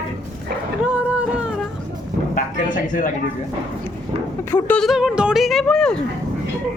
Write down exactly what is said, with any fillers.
ଫୁଟୁଛୁ ତ ଦୌଡ଼ିକି କାଇଁ ପଳେଇ ଯାଉଛୁ?